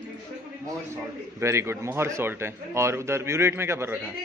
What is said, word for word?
मोहर salt. Very good, मोहर salt है। और उधर ब्यूरेट में क्या भर रखा है?